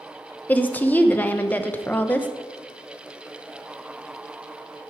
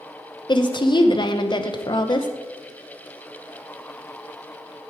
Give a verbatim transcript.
It is to you that I am indebted for all this.